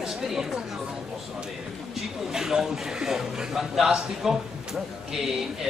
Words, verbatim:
Esperienze che loro non possono avere. Cito un filologo fantastico che è